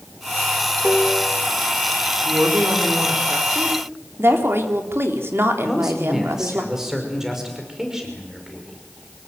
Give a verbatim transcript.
Therefore, you will please not invite him, Rusla. Yes, have a certain justification in your beauty.